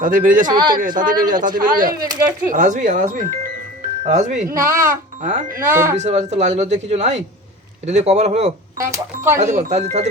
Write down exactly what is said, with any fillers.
তাতে বেরিয়ে যা শরীর থেকে, তাতে বেরিয়ে যা, তাতে বেরিয়ে যা। আর আসবি আর আসবি আর আসবি না? হ্যাঁ চব্বিশের বাজে তো লাজ লজ্জা কিছু নাই? এটা দিয়ে কবার হলো? তাতে তাতে